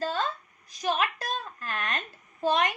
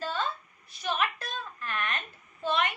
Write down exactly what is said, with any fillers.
The shorter and point